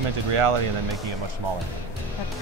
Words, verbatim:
Augmented reality and then making it much smaller.